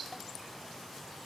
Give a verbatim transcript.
(no speech)